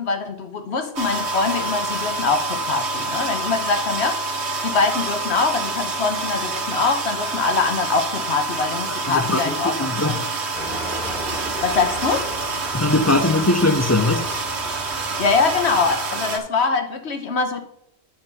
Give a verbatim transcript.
weil dann wussten meine Freunde immer, sie dürfen auch zur Party. Ne? Wenn die immer gesagt haben, ja, die beiden dürfen auch, also die Tanzfreundinnen dürfen auch, dann dürfen alle anderen auch zur Party, weil dann ist die Party ja in Ordnung. Was sagst du? Dann die Party wird die schlimmste, ne? Ja, ja, genau. Also das war halt wirklich immer so